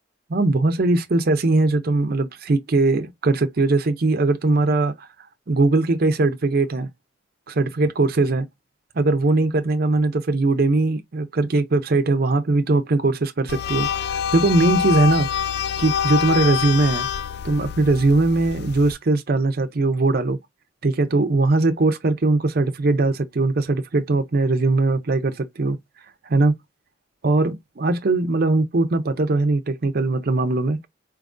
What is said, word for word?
हाँ, बहुत सारी स्किल्स ऐसी हैं जो तुम मतलब सीख के कर सकती हो। जैसे कि अगर तुम्हारा गूगल के कई सर्टिफ़िकेट हैं, सर्टिफ़िकेट कोर्सेज़ हैं। अगर वो नहीं करने का मन है तो फिर यूडेमी अ, करके एक वेबसाइट है, वहाँ पे भी तुम अपने कोर्सेज़ कर सकती हो। देखो मेन चीज़ है ना कि जो तुम्हारा रिज़्यूमे है, तुम अपने रिज़्यूमे में जो स्किल्स डालना चाहती हो वो डालो, ठीक है? तो वहाँ से कोर्स करके उनको सर्टिफ़िकेट डाल सकती हो, उनका सर्टिफ़िकेट तुम अपने रिज़्यूमे में अप्लाई कर सकती हो, है ना? और आजकल मतलब हमको उतना पता तो है नहीं टेक्निकल मतलब मामलों में,